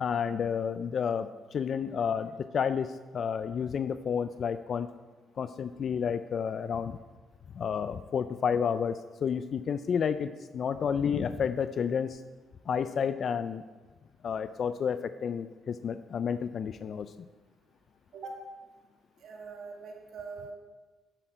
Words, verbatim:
and uh, the children uh, the child is uh, using the phones like con- constantly, like uh, around uh, four to five hours. So you, you can see like it's not only affect the children's eyesight, and uh, it's also affecting his me- uh, mental condition also. Uh, like uh,